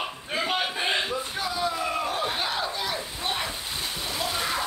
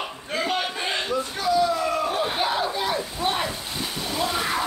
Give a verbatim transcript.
Let's go!